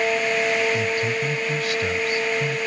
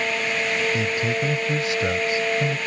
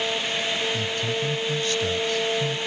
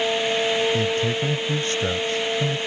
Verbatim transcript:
You've taken a few steps, and